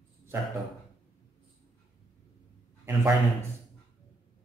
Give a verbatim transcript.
sector in finance.